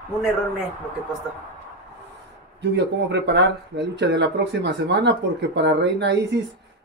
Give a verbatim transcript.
Un error me lo que costó. Lluvia, ¿cómo preparar la lucha de la próxima semana? Porque para Reina Isis